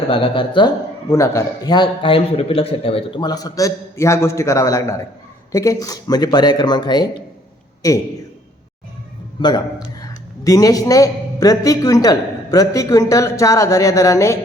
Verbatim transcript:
भागाकारचं गुणाकार ह्या कायमस्वरूपी लक्षात ठेवायचं. तुम्हाला सतत ह्या गोष्टी कराव्या लागणार आहे. ठीक आहे, म्हणजे पर्याय क्रमांक आहे ए. बघा, दिनेशने प्रति क्विंटल प्रति क्विंटल चार हजार या दराने